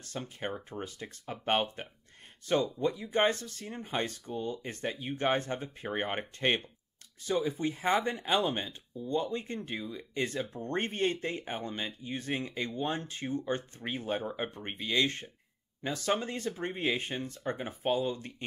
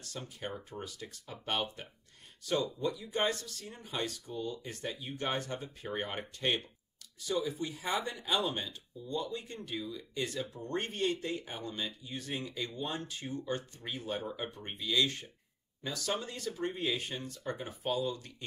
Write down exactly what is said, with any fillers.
some characteristics about them. So what you guys have seen in high school is that you guys have a periodic table. So if we have an element, what we can do is abbreviate the element using a one, two, or three letter abbreviation. Now some of these abbreviations are going to follow the